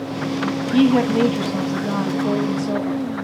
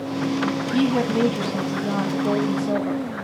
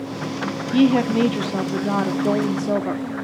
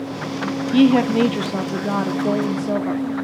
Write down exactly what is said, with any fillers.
Ye have made yourselves a god of gold and silver.